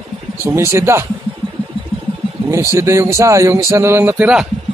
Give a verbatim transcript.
Sumisid na. Sumisid na yung isa. Yung isa na lang natira.